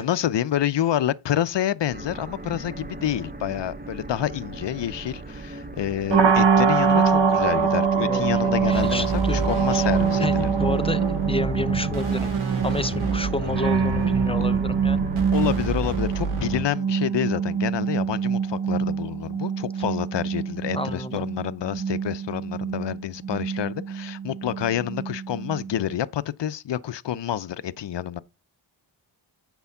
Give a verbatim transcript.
Nasıl diyeyim, böyle yuvarlak, pırasaya benzer ama pırasa gibi değil. Bayağı böyle daha ince, yeşil. Ee, etlerin yanına çok güzel gider. Bu etin yanında genelde mesela kuşkonmaz servis edilir. Bu arada yem yemiş olabilirim ama isminin kuşkonmaz olduğunu bilmiyor olabilirim yani. Olabilir olabilir. Çok bilinen bir şey değil zaten. Genelde yabancı mutfaklarda bulunur bu. Çok fazla tercih edilir. Et Anladım. restoranlarında, steak restoranlarında verdiğin siparişlerde mutlaka yanında kuşkonmaz gelir. Ya patates ya kuşkonmazdır etin yanına.